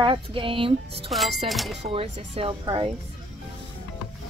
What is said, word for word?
Rights game. It's twelve seventy-four is the sale price.